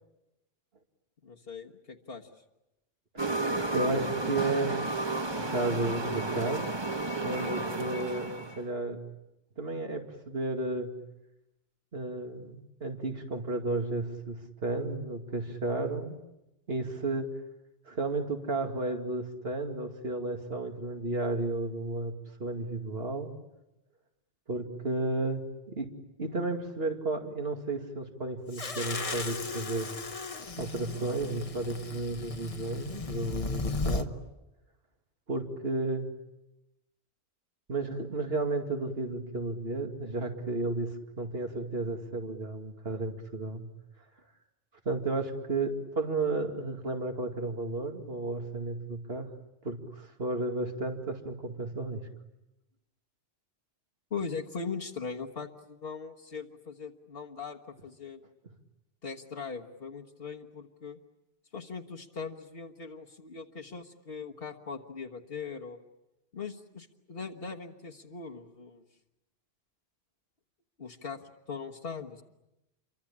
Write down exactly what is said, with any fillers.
Não sei. O que é que tu achas? Eu acho que é estás a explicar, mas se calhar também é perceber uh, uh, antigos compradores desse stand, o que acharam, e se, se realmente o carro é do stand ou se ele é só um intermediário de uma pessoa individual, porque e, e também perceber qual, eu não sei se eles podem fornecer um histórico de fazer alterações, um histórico de revisões do, do carro, porque mas, mas realmente eu duvido que ele dê, já que ele disse que não tem a certeza se é legal um carro em Portugal. Portanto, eu acho que podes-me relembrar qual é que era o valor ou o orçamento do carro, porque se for bastante, acho que não compensa o risco. Pois é que foi muito estranho o facto de não ser para fazer, não dar para fazer test drive. Foi muito estranho porque supostamente os stands deviam ter um seguro. Ele queixou-se que o carro pode podia bater, ou, mas devem ter seguros os, os carros que estão num stand.